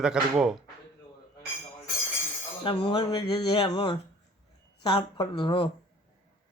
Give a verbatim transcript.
দেখা দেবো মুখের মধ্যে দিয়ে এমন সাপ ফটো